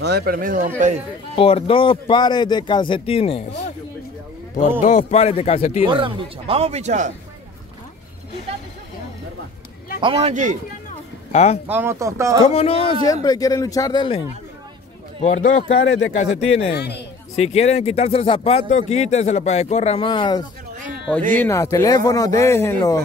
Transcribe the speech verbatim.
No hay permiso, don Pei. Por dos pares de calcetines. Por no. dos pares de calcetines. Corran, bicha. Vamos, bicha. Vamos, Angie. ¿Ah? Vamos, tostados. ¿Cómo no? Siempre quieren luchar, denle. Por dos pares de calcetines. Si quieren quitarse los zapatos, quítenselo para que corra más. Ollinas, teléfonos, déjenlo.